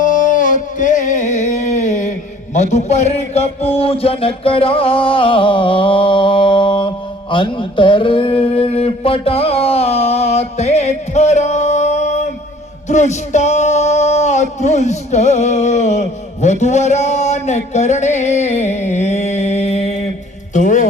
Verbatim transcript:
के मधुपर्क पूजन करा अंतरपटा ते थरा दृष्टा दृष्ट वधुवरान करणे तो